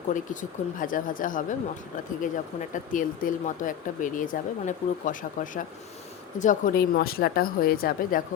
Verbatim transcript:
করে কিছুক্ষণ ভাজা ভাজা হবে। মশলাটা থেকে যখন একটা তেল তেল মতো একটা বেরিয়ে যাবে, মানে পুরো কষা কষা যখন এই মশলাটা হয়ে যাবে, দেখো